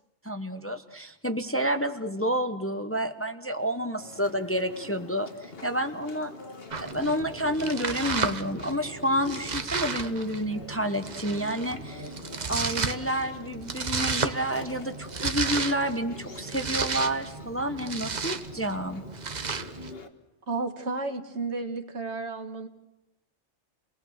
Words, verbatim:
tanıyoruz. Ya, bir şeyler biraz hızlı oldu ve bence olmaması da gerekiyordu. Ya, ben ona ben onunla kendimi göremiyorum ama şu an düşünsene benim düğünü iptal ettiğimi. Yani aileler birbirine girer ya da çok üzülürler, beni çok seviyorlar falan. Yani nasıl yapacağım? altı ay içinde evlilik kararı alman